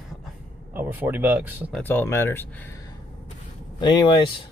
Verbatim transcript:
over forty bucks. That's all that matters. But anyways,